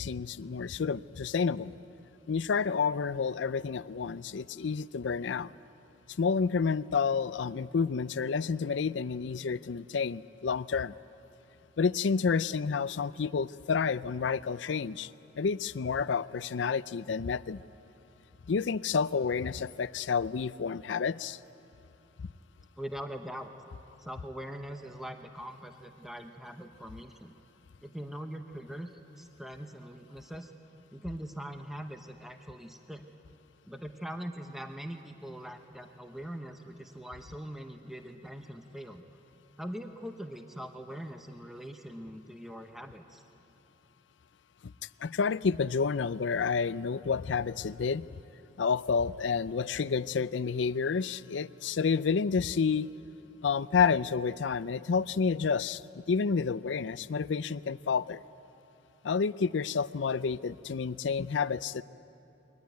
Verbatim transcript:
seems more suitable, sustainable. When you try to overhaul everything at once, it's easy to burn out. Small incremental um, improvements are less intimidating and easier to maintain long term. But it's interesting how some people thrive on radical change. Maybe it's more about personality than method. Do you think self awareness affects how we form habits? Without a doubt, self awareness is like the compass that guides habit formation. If you know your triggers, strengths, and weaknesses, you can design habits that actually stick. But the challenge is that many people lack that awareness, which is why so many good intentions fail. How do you cultivate self awareness in relation to your habits? I try to keep a journal where I note what habits I did, how I felt, and what triggered certain behaviors. It's revealing to see um, patterns over time, and it helps me adjust. But even with awareness, motivation can falter. How do you keep yourself motivated to maintain habits that